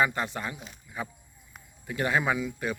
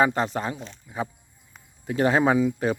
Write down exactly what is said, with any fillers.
การตัดสางออกนะครับถึงจะให้มันเติบ